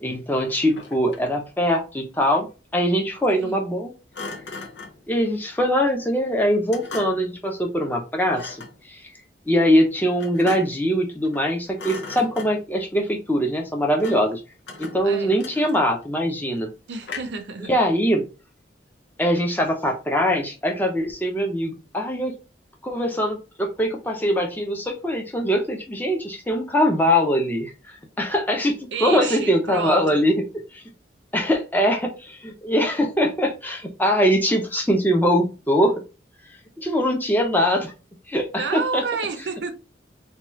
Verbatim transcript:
Então, tipo, era perto e tal. Aí a gente foi numa boa. E a gente foi lá, aí voltando, a gente passou por uma praça. E aí tinha um gradil e tudo mais. Só que sabe como é as prefeituras, né? São maravilhosas. Então nem tinha mato, imagina. E aí a gente tava pra trás, aí atravessei meu amigo. Aí eu conversando, eu peguei que eu passei batido, só que eu falei, de outro, tipo, gente, acho que tem um cavalo ali. Aí tipo, como assim tem um cavalo ali? É. E aí, tipo, a gente voltou. Tipo, não tinha nada. Não, velho.